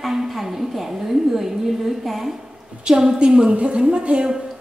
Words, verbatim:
ăn thành những kẻ lưới người như lưới cá. Trong Tin mừng theo Thánh Mát-thêu,